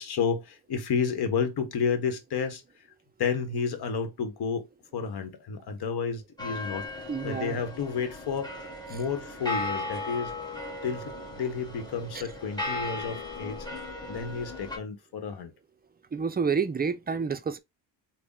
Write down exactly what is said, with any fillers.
So if he is able to clear this test, then he's allowed to go for a hunt, and otherwise he's not. And they have to wait for more four years, that is till till he becomes a twenty years of age, then he's taken for a hunt. It was a very great time discussing